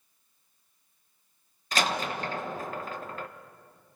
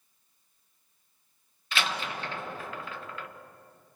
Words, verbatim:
(no speech)